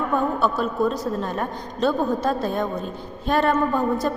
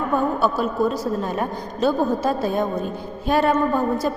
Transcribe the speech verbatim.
रामभाऊ अक्कलकोर सदनाला लोभ होता तयावरी. ह्या रामभाऊंच्या